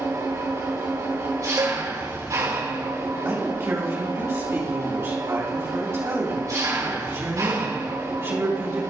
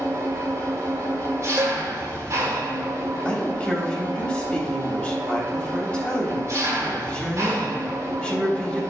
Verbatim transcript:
I don't care if you do speak English. I prefer Italian. What is your name?" She repeated